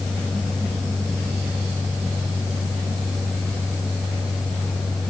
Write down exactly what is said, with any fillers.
(no speech)